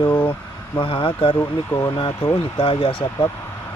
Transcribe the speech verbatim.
โยมหาการุณิโกนาโถหิตายาสัพพ